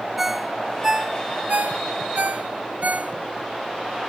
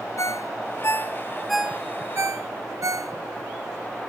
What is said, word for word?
(no speech)